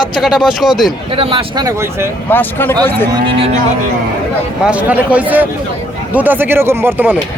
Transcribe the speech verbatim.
বাচ্চা কাটা বয়স কতদিন? এটা মাসখানেক হইছে। মাসখানেক হইছে মাসখানেক হইছে দুধ আছে কিরকম বর্তমানে?